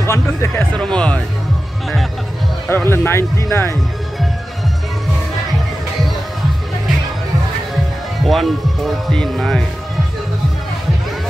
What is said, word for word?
Bandung deh kayak seromoy. Ada ninety-nine. one forty-nine.